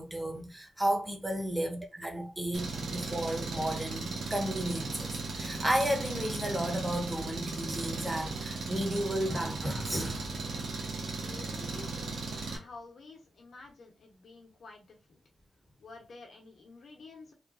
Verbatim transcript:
um, how people lived and ate before modern conveniences. I have been reading a lot about Roman cuisines and medieval banquets. Mm, I always imagine it being quite different. Were there any ingredients